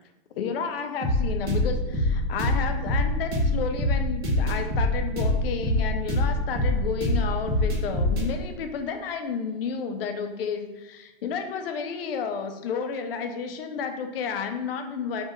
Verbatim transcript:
You know, I have seen her because I have, and then slowly when I started walking and you know I started going out with uh, many people, then I knew that okay, you know, it was a very uh, slow realization that okay, I'm not invited